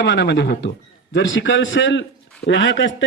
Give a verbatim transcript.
प्रमाणामध्ये होतो. जर सिकल सेल वाहक असते